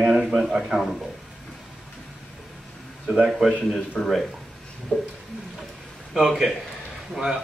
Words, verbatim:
management accountable? So that question is for Ray. Okay. Well,